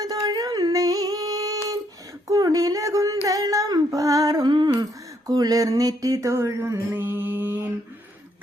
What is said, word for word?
തൊഴുന്നേൻ കുടിലകുന്തളം പാറും കുളിർനെറ്റി തൊഴുന്നേൻ